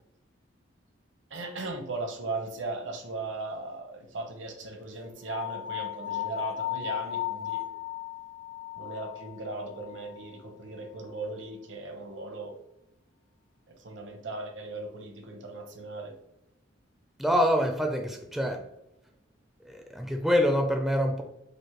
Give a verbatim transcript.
un po' la sua anzia, la sua, il fatto di essere così anziano e poi è un po' degenerata con gli anni, quindi non era più in grado per me di ricoprire quel ruolo lì, che è un ruolo fondamentale a livello politico internazionale. No, no, ma infatti anche, cioè, anche quello, no, per me era un po',